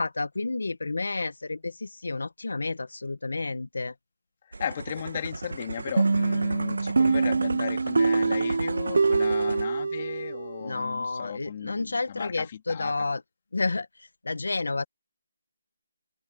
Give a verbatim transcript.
quindi per me sarebbe sì sì un'ottima meta assolutamente. Eh, potremmo andare in Sardegna, però mm, ci converrebbe andare con eh, l'aereo, con la nave o non No, so, eh, con non c'è il una barca traghetto affittata. da, da Genova.